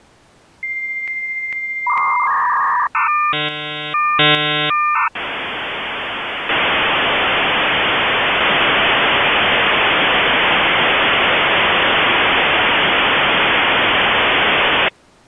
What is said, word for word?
(no speech)